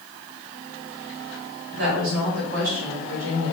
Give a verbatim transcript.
That was not the question, Virginia.